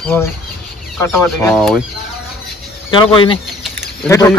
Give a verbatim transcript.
ਓਏ ਕੱਟ ਵੱਜ ਗਿਆ। ਹਾਂ ਓਏ ਚਲੋ ਕੋਈ ਨਹੀਂ। ਇਹ